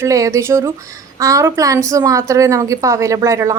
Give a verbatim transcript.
ആയിട്ടുള്ള ഏകദേശം ഒരു ആറ് പ്ലാന്റ്സ് മാത്രമേ നമുക്കിപ്പോൾ അവൈലബിൾ ആയിട്ടുള്ളൂ.